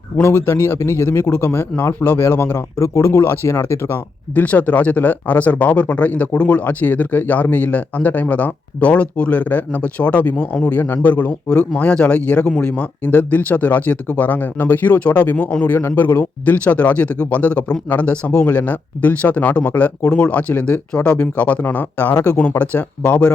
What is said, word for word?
உணவு தண்ணி அப்படின்னு எதுவுமே கொடுக்காம நாள் ஃபுல்லாக வேலை வாங்குறான். ஒரு கொடுங்கோல் ஆட்சியை நடத்திட்டு இருக்கான். தில்ஷாத் ராஜ்யத்தில் அரசர் பாபர் பண்ற இந்த கொடுங்கோல் ஆட்சியை எதிர்க்க யாருமே இல்லை. அந்த டைம்ல தான் தௌலத்பூர்ல இருக்கிற நம்ம சோட்டா பீமும் அவனுடைய நண்பர்களும் ஒரு மாயாஜால இறகு மூலியமா இந்த தில்ஷாத் ராஜ்யத்துக்கு வராங்க. நம்ம ஹீரோ சோட்டா பீமும் அவனுடைய நண்பர்களும் தில்ஷாத் ராஜ்யத்துக்கு வந்ததுக்கு அப்புறம் நடந்த சம்பவங்கள் என்ன, தில்ஷாத் நாட்டு மக்களை கொடுங்கோல் ஆட்சியிலிருந்து சோட்டா பீம் காப்பாத்தினானா அரக்க குணம் படைச்ச பாபர்